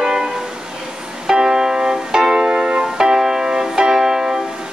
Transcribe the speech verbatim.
(no speech)